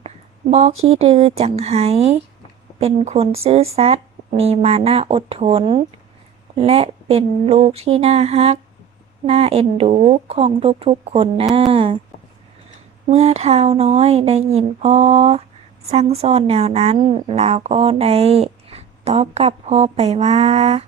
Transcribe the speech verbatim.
บ่ขี้ดื้อจังไห้เป็นคนซื่อสัตย์มีมานะอดทนและเป็นลูกที่น่ารักน่าเอ็นดูของทุกๆคนเนอะเมื่อเท้าน้อยได้ยินพ่อสั่งสอนแนวนั้นลาวก็ได้ตอบกับพ่อไปว่า